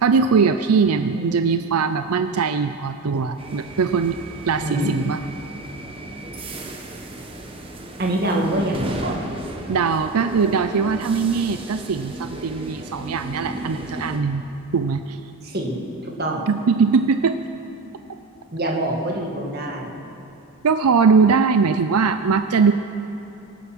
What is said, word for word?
ท่าที่คุยกับพี่เนี่ยมันจะมีความแบบมั่นใจอยู่พอตัวแบบเป็นคนราศีสิงห์ปะอันนี้เดาก็อย่างนี้ก่อนเดาก็คือเดาคิดว่าถ้าไม่เมษก็สิงห์ซัมติงมีสองอย่างนี่แหละอันหนึ่งสักอันหนึ่งถูกไหมสิงห์ถูกต้อง อย่าบอกว่าดูได้ก็พอดูได้หมายถึงว่ามักจะดู